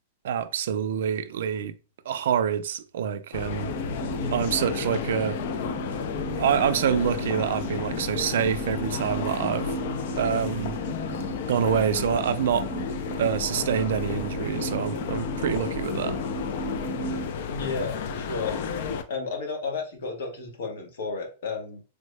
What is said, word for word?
Absolutely horrid. Like, um, I'm such like a I, I'm so lucky that I've been like so safe every time that I've um, gone away. So I, I've not uh, sustained any injuries. So I'm, I'm pretty lucky with that. Yeah, for sure. Um, I mean, I- I've actually got a doctor's appointment for it. Um,